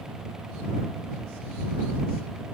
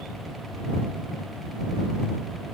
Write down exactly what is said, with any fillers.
(no speech)